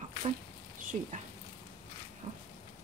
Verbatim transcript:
好，翻水啊。